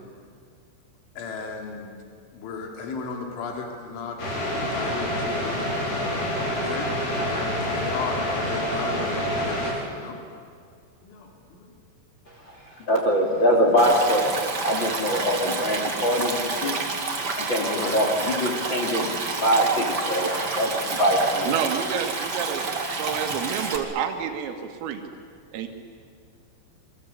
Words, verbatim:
And were anyone on the project not? That's a that's a box, but I just know about the grand party. You can't even walk. You just can't just buy tickets there. That's buy no, you got you got to. So as a member, I get in for free, and